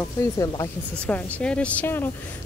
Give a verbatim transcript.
Please hit like and subscribe and share this channel.